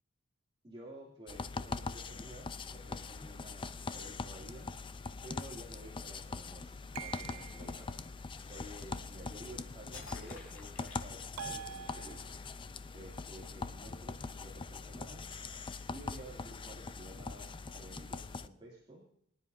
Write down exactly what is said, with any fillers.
Yo, pues, tengo curiosidad por ver cómo era el ritmo de vida, pero ya me voy a quedar con amor, como te hemos comentado. Pues, mira, yo vivo en España, pero he pasado años en Perú, desde pequeñito, desde dos personas, y voy ahora mismo a que se llama eh, limón con pesto.